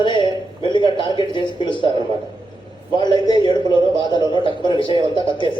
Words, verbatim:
మెల్లిగా టార్గెట్ చేసి పిలుస్తారనమాట. వాళ్ళైతే ఏడుపులోనో బాధలోనో టక్కున విషయం అంతా కక్కేసి